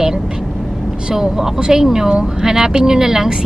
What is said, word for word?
So, ako sa inyo, hanapin nyo na lang si